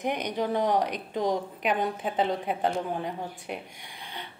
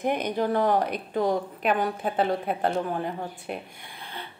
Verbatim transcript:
এই জন্য একটু কেমন থেতালো থেতালো মনে হচ্ছে।